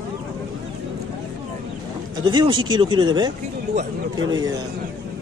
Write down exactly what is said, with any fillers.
هادو فيهم شي كيلو كيلو دابا كيلو يا